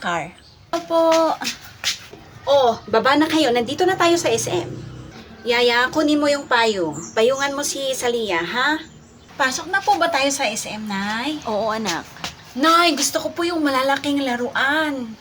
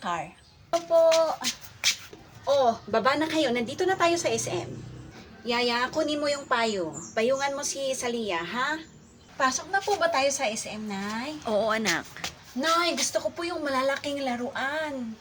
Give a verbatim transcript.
car. Opo. Oh, baba na kayo. Nandito na tayo sa S M. Yaya, kunin mo yung payong. Payungan mo si Salia, ha? Pasok na po ba tayo sa S M, Nay? Oo, anak. Nay, gusto ko po yung malalaking laruan.